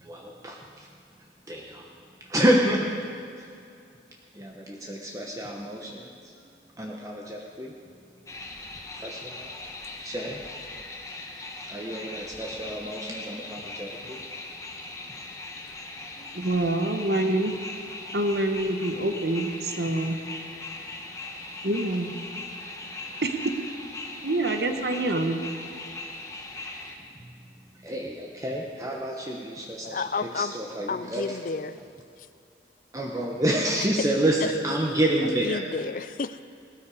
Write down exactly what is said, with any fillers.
Well, damn. Y'all ready to express y'all emotions unapologetically? Touch y'all. Shay, are you ready to express your emotions unapologetically? Well, I'm learning. I'm learning to be open, so yeah. Yeah, I guess I am. Hey, okay. How about you? You should say I'm, I'm, I'm getting there. I'm wrong. She said, listen, I'm getting there. I'm getting there.